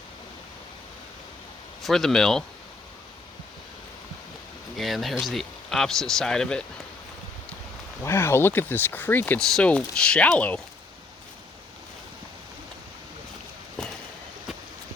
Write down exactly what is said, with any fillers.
for the mill. Again, here's the opposite side of it. Wow, look at this creek. It's so shallow.